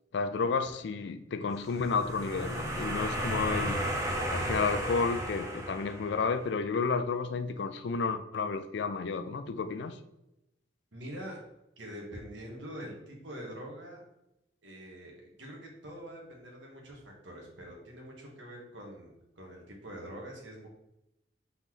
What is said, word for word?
las drogas si te consumen a otro nivel. Y no es como el, el alcohol, que, que también es muy grave, pero yo creo que las drogas también te consumen a una velocidad mayor, ¿no? ¿Tú qué opinas? Mira que dependiendo del tipo de droga, eh, yo creo que todo va a depender de muchos factores, pero tiene mucho que ver con, con el tipo de droga. Si es